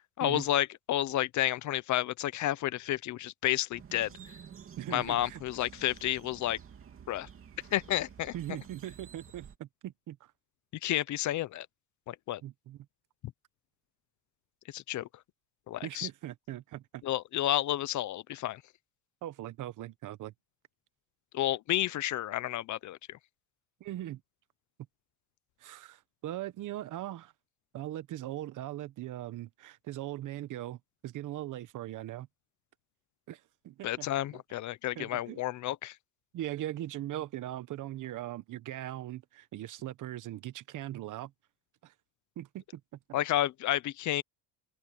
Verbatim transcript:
I was like, I was like, dang, I'm twenty-five. It's like halfway to fifty, which is basically dead. My mom, who's like fifty, was like, bruh. You can't be saying that. Like, what? It's a joke. Relax. You'll you'll outlive us all. It'll be fine. Hopefully, hopefully, hopefully. Well, me for sure. I don't know about the other two. But you know, I'll I'll let this old I'll let the um this old man go. It's getting a little late for you, I know. Bedtime. Gotta gotta get my warm milk. Yeah, gotta get your milk and um put on your um your gown and your slippers and get your candle out. Like how I, I became